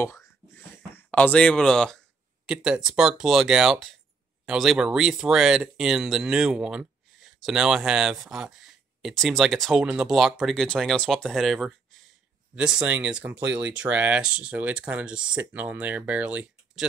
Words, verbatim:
I was able to get that spark plug out. I was able to rethread in the new one. So now I have, uh, it seems like it's holding the block pretty good, so I ain't got to swap the head over. This thing is completely trashed, so it's kind of just sitting on there barely.